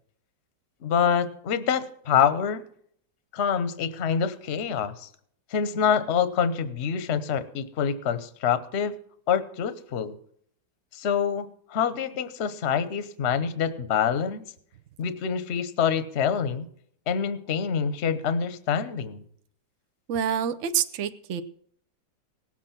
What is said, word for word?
But with that power comes a kind of chaos, since not all contributions are equally constructive or truthful. So, how do you think societies manage that balance between free storytelling and maintaining shared understanding? Well, it's tricky.